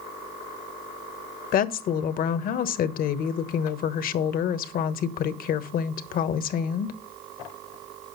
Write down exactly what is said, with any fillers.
"That's the little brown house," said Davy, looking over her shoulder as Phronsie put it carefully into Polly's hand.